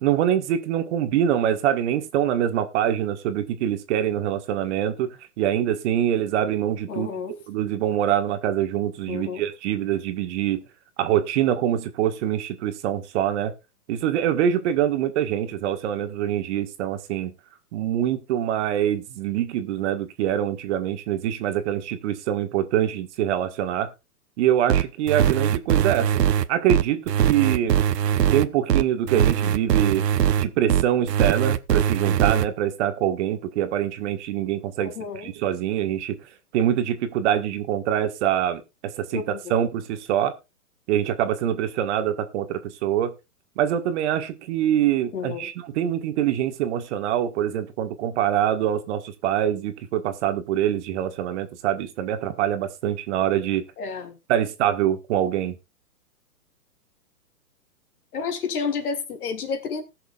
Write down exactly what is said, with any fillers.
não vou nem dizer que não combinam, mas, sabe, nem estão na mesma página sobre o que, que eles querem no relacionamento, e ainda assim eles abrem mão de tudo Uhum, todos e vão morar numa casa juntos, dividir uhum, as dívidas, dividir a rotina como se fosse uma instituição só, né? Isso eu vejo pegando muita gente. Os relacionamentos hoje em dia estão, assim, muito mais líquidos, né, do que eram antigamente. Não existe mais aquela instituição importante de se relacionar. E eu acho que a grande coisa é essa. Acredito que tem um pouquinho do que a gente vive de pressão externa para se juntar, né, para estar com alguém, porque aparentemente ninguém consegue ser uhum, feliz sozinho. A gente tem muita dificuldade de encontrar essa, essa aceitação uhum, por si só, e a gente acaba sendo pressionado a estar com outra pessoa. Mas eu também acho que a uhum, gente não tem muita inteligência emocional, por exemplo, quando comparado aos nossos pais e o que foi passado por eles de relacionamento, sabe? Isso também atrapalha bastante na hora de é. estar estável com alguém. Eu acho que tinham direc- eh, diretri-